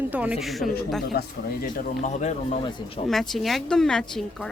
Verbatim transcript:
কিন্তু অনেক সুন্দর দেখেন কাজ করা। এই যে এটা রন্না হবে, রন্না ম্যাচিং সব ম্যাচিং একদম ম্যাচিং করা।